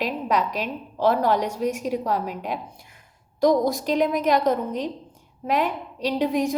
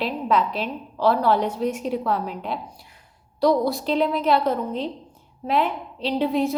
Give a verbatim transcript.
And back and और knowledge base की requirement है। तो उसके लिए मैं क्या करूँगी, मैं इंडिविजुअल